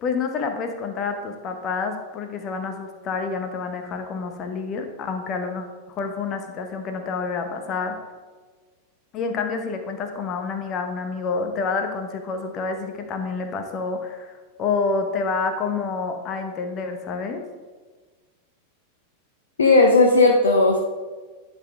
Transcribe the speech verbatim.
pues no se la puedes contar a tus papás porque se van a asustar y ya no te van a dejar como salir, aunque a lo mejor fue una situación que no te va a volver a pasar. Y en cambio, si le cuentas como a una amiga, a un amigo, te va a dar consejos o te va a decir que también le pasó o te va como a entender, ¿sabes? Sí, eso es cierto.